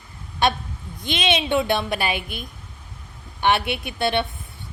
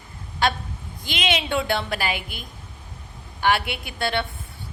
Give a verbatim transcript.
अब ये एंडोडर्म बनाएगी आगे की तरफ